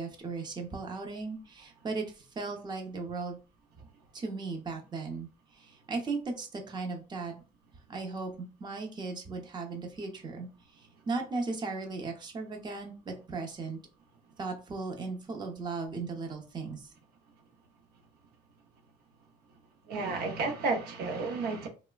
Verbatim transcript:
gift or a simple outing, but it felt like the world to me back then. I think that's the kind of dad I hope my kids would have in the future. Not necessarily extravagant, but present, thoughtful, and full of love in the little things. Yeah, I get that too. My